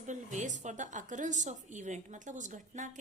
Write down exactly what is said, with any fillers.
ways for the occurrence of event, मतलब उस घटना के